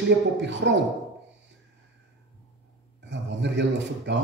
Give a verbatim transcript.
sleep op die grond. En dan wonder julle of ek daar